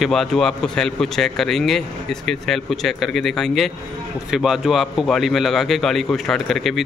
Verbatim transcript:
उसके बाद वो आपको सेल्फ को चेक करेंगे, इसके सेल्फ को चेक करके दिखाएंगे। उसके बाद जो आपको गाड़ी में लगा के गाड़ी को स्टार्ट करके भी